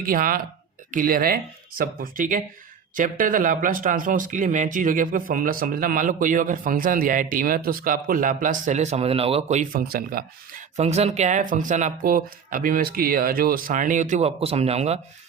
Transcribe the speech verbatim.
कि हाँ क्लियर है सब कुछ, ठीक है। चैप्टर द लाप्लास ट्रांसफॉर्म, उसके लिए मेन चीज़ होगी आपको फॉर्मूला समझना। मान लो कोई अगर फंक्शन दिया है टी में तो उसका आपको लाप्लास पहले समझना होगा। कोई फंक्शन का फंक्शन क्या है, फंक्शन आपको अभी मैं इसकी जो सारणी होती है वो आपको समझाऊंगा।